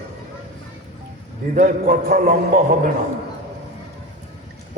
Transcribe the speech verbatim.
বিদায় কথা লম্বা হবে না।